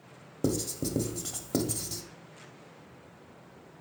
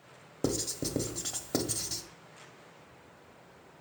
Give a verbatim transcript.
(no speech)